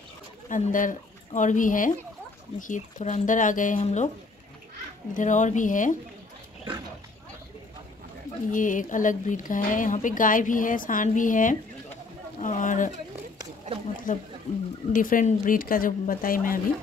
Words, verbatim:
अंदर और भी है, देखिए थोड़ा अंदर आ गए हम लोग, इधर और भी है। ये एक अलग ब्रीड का है। यहाँ पे गाय भी है, सांड भी है, और मतलब डिफरेंट ब्रीड का जो बताई मैं अभी।